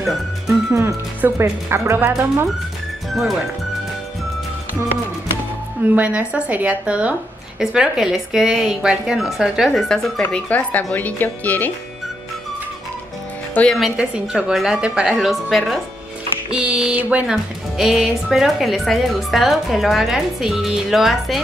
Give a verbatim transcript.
Uh-huh. Súper. ¿Aprobado, Mom? Muy bueno. Mm. Bueno, esto sería todo. Espero que les quede igual que a nosotros. Está súper rico, hasta bolillo quiere. Obviamente sin chocolate para los perros. Y bueno, eh, espero que les haya gustado, que lo hagan. Si lo hacen,